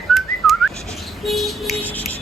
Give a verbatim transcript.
(no speech)